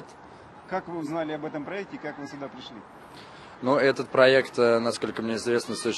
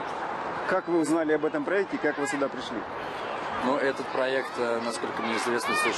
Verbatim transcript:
Как вы узнали об этом проекте и как вы сюда пришли? Ну, этот проект, насколько мне известно,